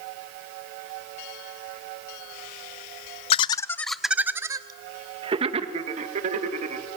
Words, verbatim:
(no speech)